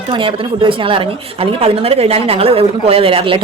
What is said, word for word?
പത്ത് മണിയായപ്പോൾ ഫുഡ് കഴിച്ച് ഞങ്ങൾ ഇറങ്ങി. അല്ലെങ്കിൽ പതിനൊന്നര കഴിഞ്ഞാലും ഞങ്ങൾ എവിടുന്ന് പോയാൽ തരാറില്ല.